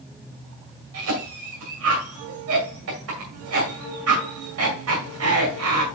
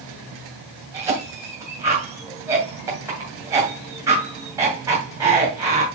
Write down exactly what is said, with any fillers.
(no speech)